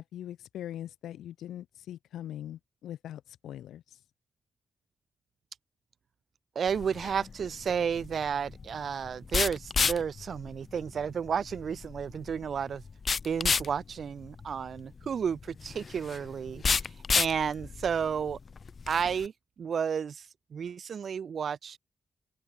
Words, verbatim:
you experienced that you didn't see coming without spoilers? I would have to say that uh, there's there's so many things that I've been watching recently. I've been doing a lot of binge watching on Hulu, particularly, and so I was recently watching